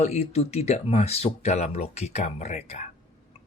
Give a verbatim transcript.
Hal itu tidak masuk dalam logika mereka.